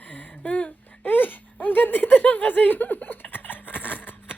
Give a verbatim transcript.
Hanggang dito lang kasi yung